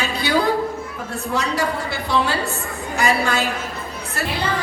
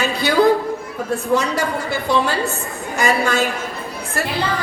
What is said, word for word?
Thank you for this wonderful performance and my